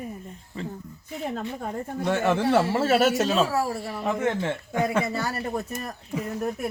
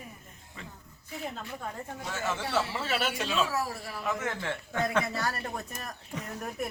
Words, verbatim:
ശരിയാ, നമ്മള് കടയിൽ ചെന്ന് അത് നമ്മള് കടയിൽ ചെല്ലണം. അത് തന്നെ ഞാൻ എന്റെ കൊച്ചിന് തിരുവനന്തപുരത്ത്